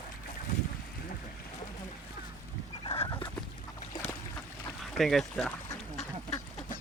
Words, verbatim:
喧嘩してた。